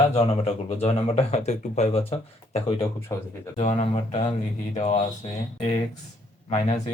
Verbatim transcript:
জ নাম্বারটা করবো। জ নাম্বারটা হয়তো একটু ভয় পাচ্ছ, দেখো এটা খুব সহজে পেয়ে যাবে। জ নাম্বারটা লিখি দেওয়া আছে এক্স মাইনাস